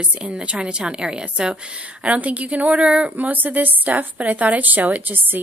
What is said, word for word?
in the Chinatown area. So I don't think you can order most of this stuff, but I thought I'd show it just so